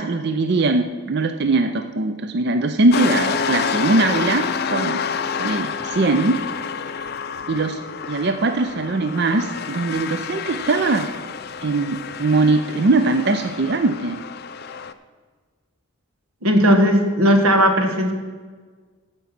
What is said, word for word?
los dividían, no los tenían a todos juntos. Mira, el docente da clase en un aula con cien y, los, y había cuatro salones más donde el docente estaba en, monitor, en una pantalla gigante. Entonces no estaba presente.